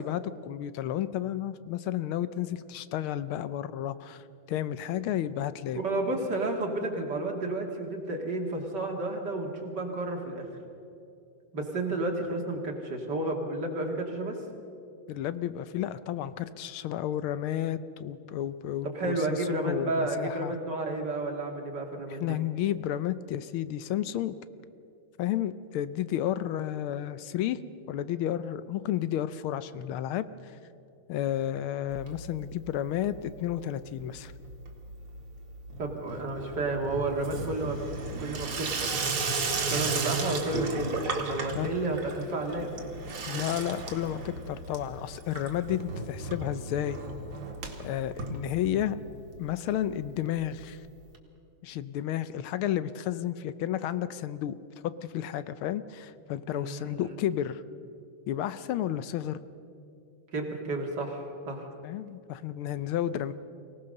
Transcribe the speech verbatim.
هات الكمبيوتر. لو انت بقى م- مثلا ناوي تنزل تشتغل بقى بره، تعمل حاجة، يبقى هات لاب. ما بص انا هاخد منك المعلومات دلوقتي ونبدا ايه نفصصها واحده واحده ونشوف بقى نقرر في الاخر. بس انت دلوقتي خلصنا من كارت الشاشه، هو اللاب بقى فيه كارت شاشه بس؟ اللاب بيبقى فيه، لا طبعا، كارت الشاشة بقى والرامات وب- وب- طب حلو، اجيب والبروسيسور رامات بقى، اجيب رامات والمساحة. نوعها ايه بقى ولا اعمل ايه بقى في الرامات احنا دي؟ هنجيب رامات يا سيدي سامسونج، فاهم؟ دي دي ار ثلاثة ولا دي دي ار، ممكن دي دي ار اربعة عشان الالعاب. آه، مثلا نجيب رامات اتنين وتلاتين مثلا. طب انا مش فاهم، هو الرامات كل ما كل ما بتكبر الثمن بتاعها ولا بيقل ولا لا هتقل هتخف على اللاب؟ لا لا، كل ما تكتر طبعا. اصل الرامات دي انت تحسبها ازاي؟ آه، ان هي مثلا الدماغ، مش الدماغ، الحاجة اللي بيتخزن فيها، كأنك عندك صندوق بتحط فيه الحاجة، فاهم؟ فانت لو الصندوق امم كبر يبقى احسن ولا صغر؟ كبر كبر، صح صح. فاهم؟ فاحنا بنزود رامات.